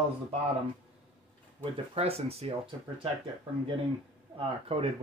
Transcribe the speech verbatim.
the bottom with the press and seal to protect it from getting uh, coated with